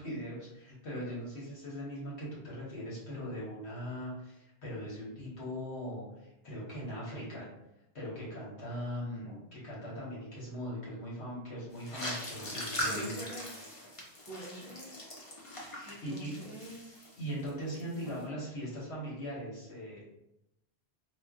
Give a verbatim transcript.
videos, pero yo no sé si esta es la misma que tú te refieres, pero de una, pero es de un tipo, creo que en África, pero que canta, mm, que canta también y que es muy, que es muy fam, que es muy famoso, pero uf, Puede increíble. ser, puede ser. Y, y, Entonces, y en dónde hacían, digamos, las fiestas familiares. Eh,